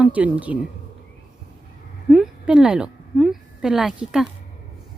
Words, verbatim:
ต้องจุนกินหืมเป็นไรหรอกหืมเป็นไรคิกะ